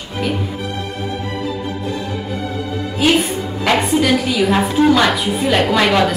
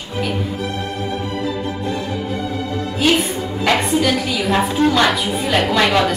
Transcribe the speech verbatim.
Okay? If accidentally you have too much, you feel like, oh my god, the